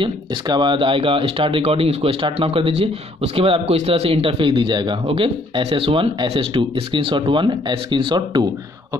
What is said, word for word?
इसका बाद आएगा स्टार्ट रिकॉर्डिंग, इसको स्टार्ट नाउ कर दीजिए। उसके बाद आपको इस तरह से इंटरफेस दी जाएगा। Okay, S S one, S S to, screenshot one, screenshot to.